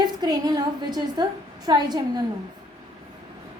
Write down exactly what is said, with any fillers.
fifth cranial nerve, which is the trigeminal nerve.